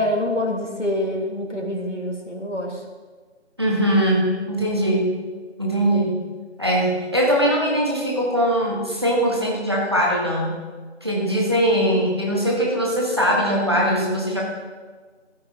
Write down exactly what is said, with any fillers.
É, eu não gosto de ser imprevisível, assim, não gosto. Uhum, entendi, entendi. É, eu também não me identifico com cem por cento de aquário, não. Porque dizem, eu não sei o que que você sabe de aquário, se você já